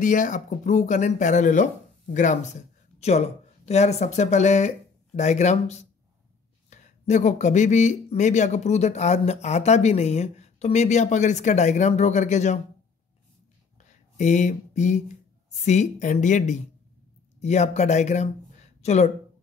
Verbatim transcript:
दिया है आपको प्रूव करने इन पैरेललोग्राम से। चलो तो यार सबसे पहले डायग्राम्स देखो, कभी भी मे भी आपको प्रूव दैट आता भी नहीं है तो मे भी आप अगर इसका डायग्राम ड्रॉ करके जाओ, ए बी सी एंड ये डी, ये आपका डायग्राम। चलो